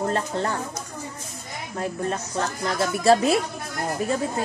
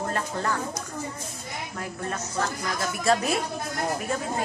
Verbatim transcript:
Bulaklak. May bulaklak na gabi-gabi. Gabi-gabi.